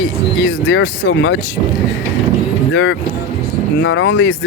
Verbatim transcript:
is there so much. There not only is